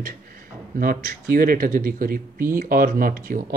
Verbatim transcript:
not q এর এটা যদি করি p or not q